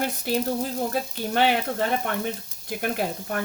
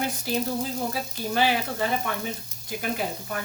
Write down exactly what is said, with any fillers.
steam तो हुई क्योंकि कीमा है तो ज़्यादा पाँच मिनट चिकन का है तो पाँच